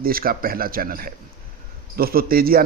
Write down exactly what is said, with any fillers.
देश का पहला चैनल है। दोस्तों तेजी